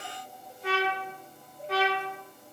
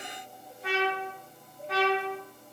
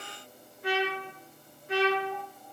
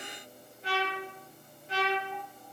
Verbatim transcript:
(no speech)